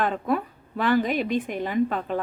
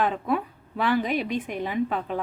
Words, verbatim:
இருக்கும். வாங்க எப்படி செய்யலான்னு பார்க்கலாம்.